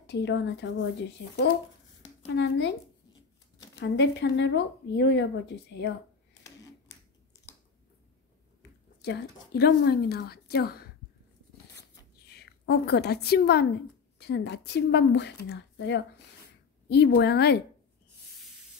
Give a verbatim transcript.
뒤로 하나 접어주시고 하나는 반대편으로 위로 접어주세요. 자, 이런 모양이 나왔죠? 어, 그 나침반, 저는 나침반 모양이 나왔어요. 이 모양을